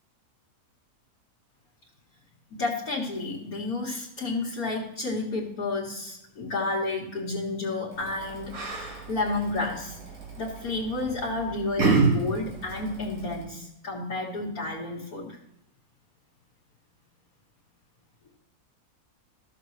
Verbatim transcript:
Definitely, they use things like chili peppers, garlic, ginger, and lemongrass. The flavors are really bold and intense compared to Italian food.